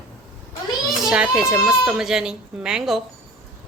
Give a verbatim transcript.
સાથે છે મસ્ત મજાની મેંગો